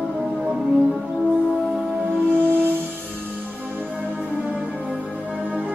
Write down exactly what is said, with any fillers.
(no speech)